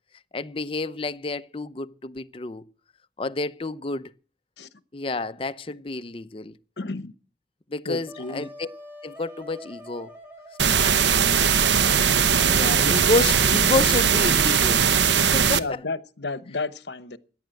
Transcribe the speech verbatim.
and behave like they are too good to be true, or they're too good. Yeah, that should be illegal because uh, Okay. they, they've got too much ego. Yeah, ego sh- ego should be illegal. Yeah, that's that that's fine then.